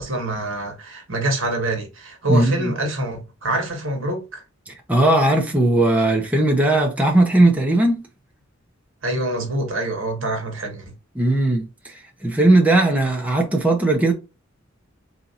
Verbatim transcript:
اصلا ما ما جاش على بالي. هو فيلم مم. الف مبروك، عارف الف مبروك؟ اه عارفه. آه، الفيلم ده بتاع احمد حلمي تقريبا. ايوه مظبوط، ايوه هو بتاع احمد حلمي. امم الفيلم ده انا قعدت فتره كده